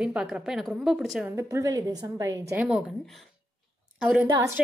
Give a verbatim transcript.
அப்படின்னு பார்க்குறப்ப எனக்கு ரொம்ப பிடிச்சது வந்து புல்வெளி தேசம் பை ஜெயமோகன். அவர் வந்து ஆஸ்திரேலியா